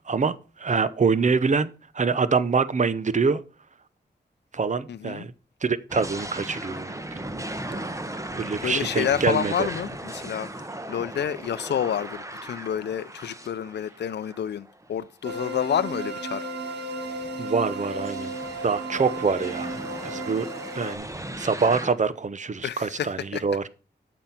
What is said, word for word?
Ama e, oynayabilen hani adam magma indiriyor falan Hı hı. yani direkt tadını kaçırıyor. Öyle bir Böyle şey şeyler denk falan var gelmedi. mı? Mesela LoL'de Yasuo vardır. Bütün böyle çocukların, veletlerin oynadığı oyun. Orada Dota'da var mı öyle bir çar? Var var aynen. Daha çok var ya. Biz bu yani sabaha kadar konuşuruz kaç tane hero var.